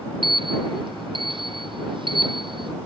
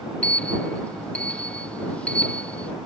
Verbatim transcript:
(no speech)